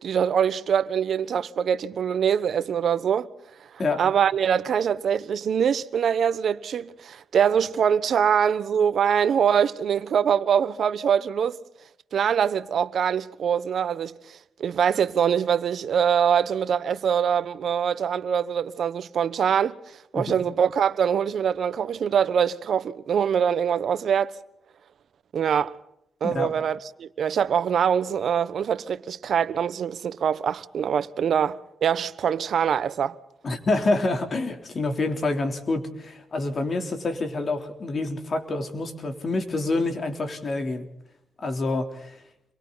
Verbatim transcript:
die das auch nicht stört, wenn die jeden Tag Spaghetti Bolognese essen oder so. Ja. Aber nee, das kann ich tatsächlich nicht. Ich bin da eher so der Typ, der so spontan so reinhorcht in den Körper, worauf habe ich heute Lust. Ich plane das jetzt auch gar nicht groß, ne? Also ich, ich weiß jetzt noch nicht, was ich äh, heute Mittag esse oder äh, heute Abend oder so. Das ist dann so spontan. Wo ich dann so Bock habe, dann hole ich mir das und dann koche ich mir das oder ich kaufe, hole mir dann irgendwas auswärts. Ja, also Ja. relativ. Ja, ich habe auch Nahrungsunverträglichkeiten, äh, Unverträglichkeiten, da muss ich ein bisschen drauf achten, aber ich bin da eher spontaner Esser. Das klingt auf jeden Fall ganz gut. Also bei mir ist tatsächlich halt auch ein Riesenfaktor. Es muss für mich persönlich einfach schnell gehen. Also